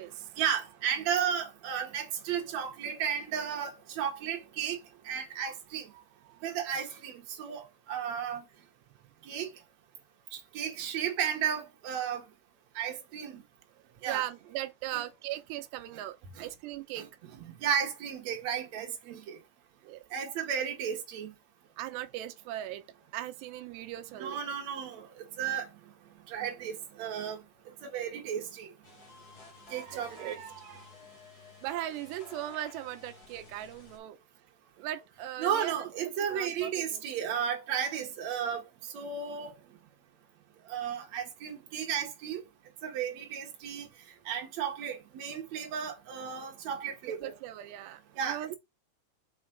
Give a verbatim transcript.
Yes. Yeah, and uh, uh, next uh, chocolate and uh, chocolate cake and ice cream with ice cream. So uh, cake, cake shape and uh, uh, ice cream. Yeah, Yeah, that uh, cake is coming now. Ice cream cake. yeah, ice cream cake, right? Ice cream cake. Yes. It's a very tasty. I have not taste for it. I have seen in videos No, only. no, no. It's a try this. Uh, it's a very tasty cake Let me chocolate. taste. But I listened so much about that cake. I don't know. But uh, No, real no. life It's it's a not very possible. tasty. Uh, try this. Uh, so uh, ice cream, cake ice cream. It's a very tasty and chocolate main flavor. Uh, chocolate flavor. Chocolate flavor, yeah. I Yeah, was